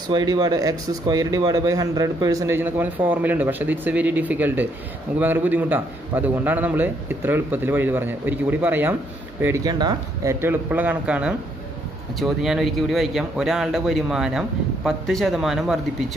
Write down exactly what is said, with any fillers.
y divided x square divided by one hundred percentage എന്നൊക്കെ പറഞ്ഞ formula ഉണ്ട്. പക്ഷേ ഇറ്റ്സ് വെരി ഡിഫിക്കൽട്ട്, നമുക്ക് ഭയങ്കര ബുദ്ധിമുട്ടാണ്. അപ്പോൾ അതുകൊണ്ടാണ് നമ്മൾ ഇത്ര എളുപ്പത്തിൽ വഴി പറഞ്ഞത്. ഒരിക്കൽ കൂടി പറയാം, പേടിക്കേണ്ട, ഏറ്റവും എളുപ്പമുള്ള കണക്കാണ്. ചോദ്യം ഞാൻ ഒരിക്കൽ കൂടി വായിക്കാം. ഒരാളുടെ വരുമാനം പത്ത് ശതമാനം വർദ്ധിപ്പിച്ചു.